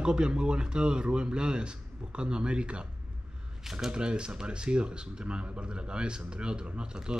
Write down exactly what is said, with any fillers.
Copia en muy buen estado de Rubén Blades, Buscando América. Acá trae Desaparecidos, que es un tema que me parte la cabeza, entre otros, ¿no? Está todo